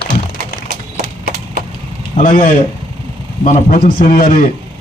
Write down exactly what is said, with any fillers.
అలాగే మన పోచన శ్రీని గారి